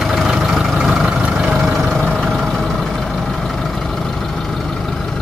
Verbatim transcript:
(no speech)